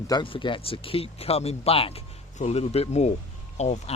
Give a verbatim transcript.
Don't forget to keep coming back for a little bit more of